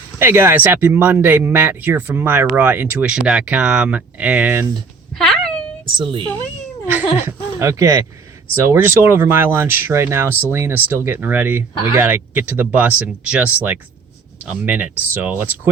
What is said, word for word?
Hey guys, happy Monday. Matt here from my raw intuition dot com and hi, Celine. Celine. Okay, so we're just going over my lunch right now. Celine is still getting ready. Hi. We gotta get to the bus in just like a minute, so let's quit.